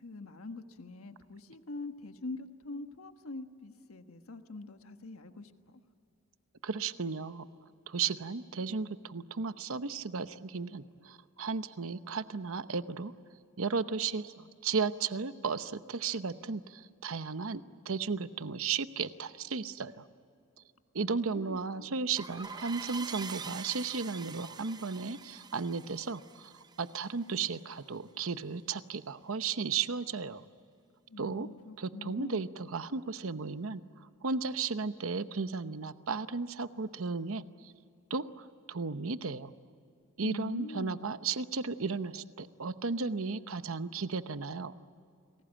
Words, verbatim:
그 말한 것 중에 도시간 대중교통 통합 서비스에 대해서 좀 더 자세히 알고 싶어. 그러시군요. 도시간 대중교통 통합 서비스가 생기면 한 장의 카드나 앱으로 여러 도시에서 지하철, 버스, 택시 같은 다양한 대중교통을 쉽게 탈 수 있어요. 이동 경로와 소요 시간, 환승 정보가 실시간으로 한 번에 안내돼서 아, 다른 도시에 가도 길을 찾기가 훨씬 쉬워져요. 또 음, 교통 그렇구나. 데이터가 한 곳에 모이면 혼잡 시간대의 분산이나 빠른 사고 대응에 또 도움이 돼요. 이런 음. 변화가 실제로 일어났을 때 어떤 점이 가장 기대되나요?